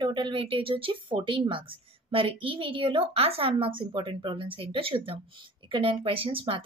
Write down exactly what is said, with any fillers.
Total weightage వచ్చి fourteen marks. మరి ఈ వీడియోలో ఆ సెవెన్ మార్క్స్ ఇంపార్టెంట్ ప్రాబ్లమ్స్ ఏంటో చూద్దాం. ఇక్కడ నేను క్వశ్చన్స్ మాత్రం